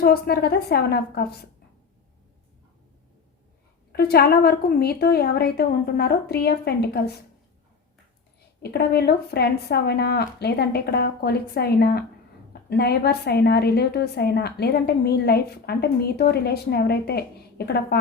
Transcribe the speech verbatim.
చూస్తున్నారు కదా seven of cups. ఇక్కడ చాలా వరకు మీతో ఎవరైతే ఉంటున్నారో త్రీ ఆఫ్ పెంటికల్స్. ఇక్కడ వీళ్ళు ఫ్రెండ్స్ అయినా, లేదంటే ఇక్కడ కొలీగ్స్ అయినా, నైబర్స్ అయినా, రిలేటివ్స్ అయినా, లేదంటే మీ లైఫ్ అంటే మీతో రిలేషన్ ఎవరైతే ఇక్కడ